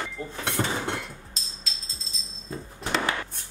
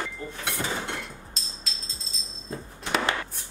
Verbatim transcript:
(no speech)